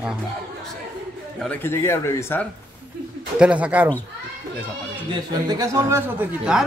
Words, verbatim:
Ajá. Y ahora es que llegué a revisar. ¿Te la sacaron? Desapareció. De suerte que solo eso te quitaron.